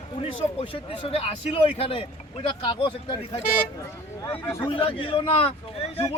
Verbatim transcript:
উনিশশো পঁয়ষট্টি সনে আসিল এখানে ওইটা কাগজ একটা দেখাইতে দুই লাখ দিল না।